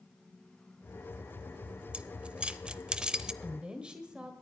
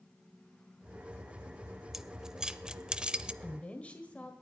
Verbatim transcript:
And then she saw